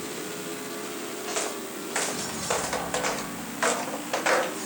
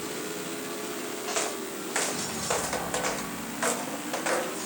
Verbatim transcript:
(no speech)